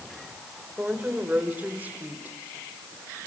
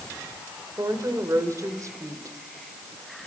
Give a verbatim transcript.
Thornton rose to his feet.